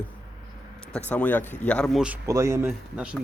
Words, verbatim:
Tak samo jak jarmuż podajemy naszym